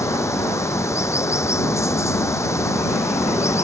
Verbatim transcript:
(no speech)